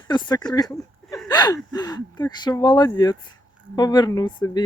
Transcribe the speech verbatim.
закрив. Так що молодець. Поверну собі.